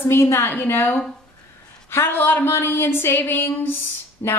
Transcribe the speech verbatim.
mean that, you know, had a lot of money in savings. Now